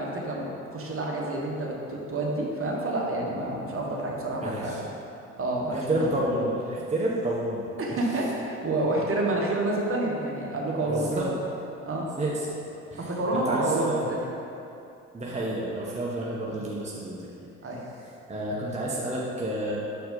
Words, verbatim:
فكره تخش لها حاجات زي دي انت تودي فلا يعني مش افضل حاجه بصراحه. اه احترم قانون، احترم قانون واحترم مناخير الناس الثانيه يعني قبل ما بالظبط. اه يس انت عايز ده حقيقي. لو في افضل برضه دي بس ايوه. كنت عايز اسالك